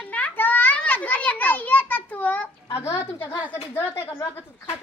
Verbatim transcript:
अगं तुमच्या घरात कधी जळत आहे का लोकांचं खात